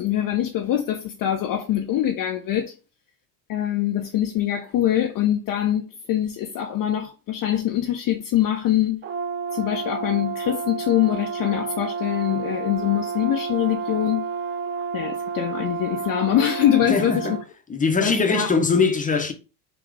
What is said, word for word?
Mir war nicht bewusst, dass es da so offen mit umgegangen wird. Ähm, das finde ich mega cool. Und dann finde ich, ist auch immer noch wahrscheinlich ein Unterschied zu machen, zum Beispiel auch beim Christentum oder ich kann mir auch vorstellen, äh, in so muslimischen Religionen. Naja, es gibt ja nur eine, den Islam, aber du weißt, was ich meine. Die verschiedenen ja. Richtungen, sunnitisch oder schiitisch.